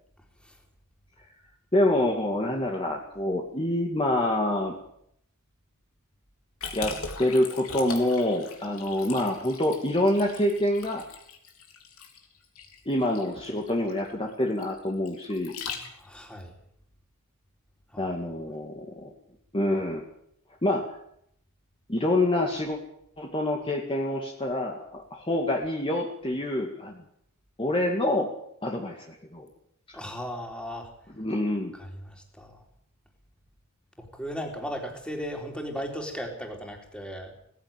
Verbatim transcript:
でも、なんだろうな、こう、今、やってることも、あの、まあ、本当いろんな経験が、今の仕事にも役立ってるなと思うし、はい。あはい。の、うん。まあ、いろんな仕事の経験をした方がいいよっていう、あの、俺のアドバイスだけど、あうあ、わん、かりました。僕なんかまだ学生で本当にバイトしかやったことなくて、